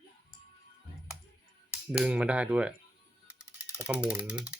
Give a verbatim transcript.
ดึงมาได้ด้วยแล้วก็หมุน